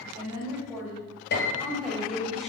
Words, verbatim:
and then reported on Highway eighty-two.